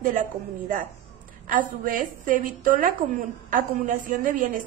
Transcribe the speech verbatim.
de la comunidad. A su vez, se evitó la acumulación de bienes